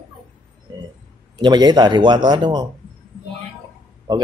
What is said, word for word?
Nhưng mà giấy tờ thì qua Tết đúng không? Dạ.